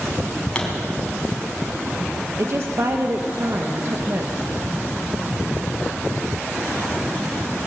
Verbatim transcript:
It just bided its time, took notes.